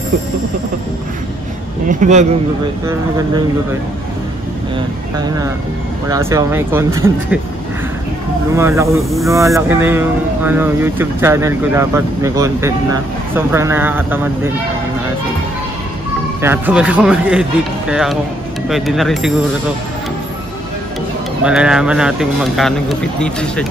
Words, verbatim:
Bagong gupit, pero maganda yung gupit. Ayan, tayo na wala kasi ako may content eh. Lumalaki, lumalaki na yung ano, YouTube channel ko, dapat may content na. Sobrang nakakatamad din kasi tinatamad ako mag-edit, kaya ako pwede na rin siguro to. Malalaman natin kung magkano gupit dito sa